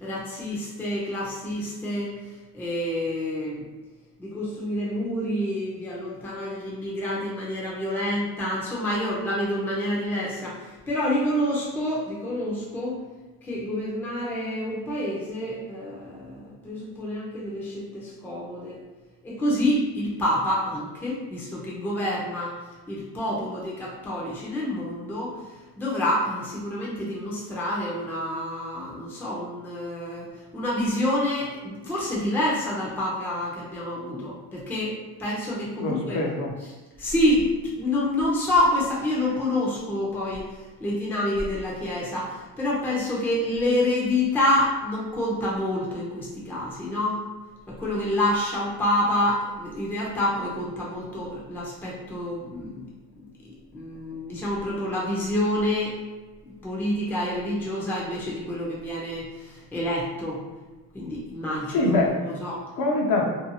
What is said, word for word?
razziste, classiste, eh, di costruire muri, di allontanare gli immigrati in maniera violenta, insomma io la vedo in maniera diversa, però riconosco, riconosco che governare un paese eh, presuppone anche delle scelte scomode. E così il Papa anche, visto che governa il popolo dei cattolici nel mondo, dovrà sicuramente dimostrare una, non so, un, una visione forse diversa dal Papa che abbiamo avuto, perché penso che comunque... Sì, non, non so questa, io non conosco poi le dinamiche della Chiesa, però penso che l'eredità non conta molto in questi casi, no? Quello che lascia un Papa in realtà poi conta molto l'aspetto, diciamo proprio la visione politica e religiosa invece di quello che viene eletto, quindi immagino, sì, beh, non so. Conta,